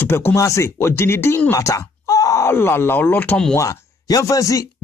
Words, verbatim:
to pe Kumasi or Jinidin matter. Ah la la lotomoa. Yan fancy